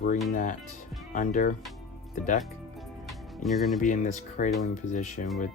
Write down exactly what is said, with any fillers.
bring that under the deck, and you're going to be in this cradling position with